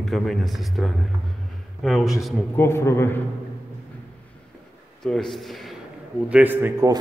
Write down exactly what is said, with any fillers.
kamenja sa strane. Evo, ušli smo u kofrove, to jest u desni kofer.